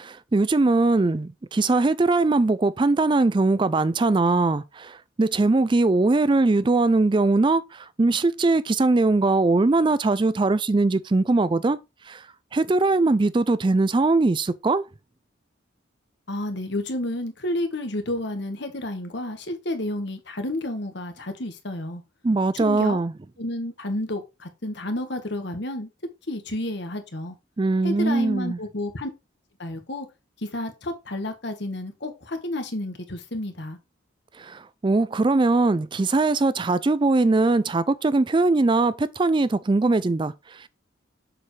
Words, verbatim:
요즘은 기사 헤드라인만 보고 판단하는 경우가 많잖아. 근데 제목이 오해를 유도하는 경우나 아니면 실제 기상 내용과 얼마나 자주 다를 수 있는지 궁금하거든? 헤드라인만 믿어도 되는 상황이 있을까? 아, 네. 요즘은 클릭을 유도하는 헤드라인과 실제 내용이 다른 경우가 자주 있어요. 충격 맞아. 또는 단독 같은 단어가 들어가면 특히 주의해야 하죠. 헤드라인만 음, 보고 판단하지 말고 기사 첫 단락까지는 꼭 확인하시는 게 좋습니다. 오, 그러면 기사에서 자주 보이는 자극적인 표현이나 패턴이 더 궁금해진다.